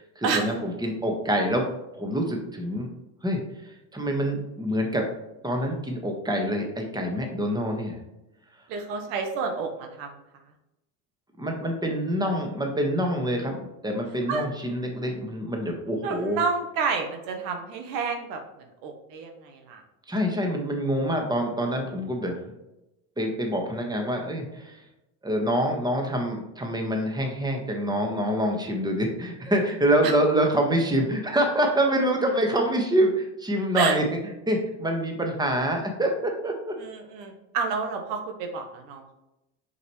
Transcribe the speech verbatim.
คือตอนนั้นผมกินอกไก่แล้วผมรู้สึกถึงเฮ้ยทำไมมันเหมือนกับตอนนั้นกินอกไก่เลยไอ้ไก่แมคโดนัลด์เนี่ยหรือเขาใช้ส่วนอกมาทำคะมันมันเป็นน่องมันเป็นน่องเลยครับแต่มันเป็นน่องชิ้นเล็กๆมันมันแบบโอ้โฮ แล้วน่องไก่มันจะทำให้แห้งแบบเหมือนอกได้ยังไงล่ะใช่ๆมันมันงงมากตอนตอนนั้นผมก็แบบไปไปบอกพนักงานว่าเฮ้ยเอ่อน้องน้องทำทำไมมันแห้งๆจังน้องน้องลองชิมดูดิแล้วแล้วแล้วเขาไม่ชิมไม่รู้ทำไมเขาไม่ชิมชิมหน่อยมันมีปัญหา อืมๆอ้าวแล้วแล้วพอคุณไปบอกแล้วน้อง